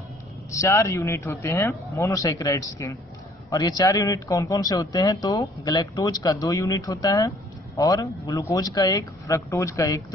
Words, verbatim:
चार यूनिट होते हैं मोनोसैकेराइड्स के। और ये चार यूनिट कौन कौन से होते हैं? तो गैलेक्टोज का दो यूनिट होता है और ग्लूकोज का एक, फ्रक्टोज का एक।